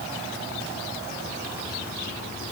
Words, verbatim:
(no speech)